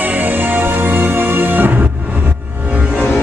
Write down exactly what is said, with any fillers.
(no speech)